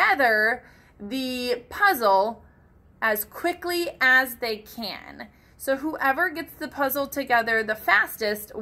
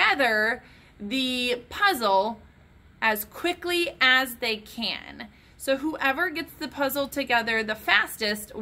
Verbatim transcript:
together the puzzle as quickly as they can. So whoever gets the puzzle together the fastest